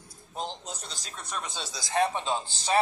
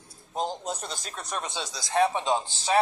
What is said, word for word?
Well, Lester, the Secret Service says this happened on Saturday.